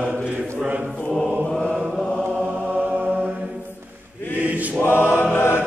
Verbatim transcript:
different form of life, each one